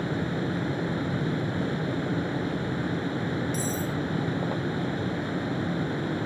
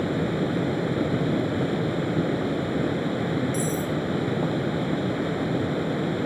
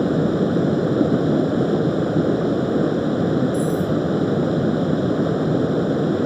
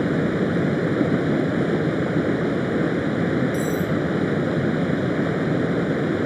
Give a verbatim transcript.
(no speech)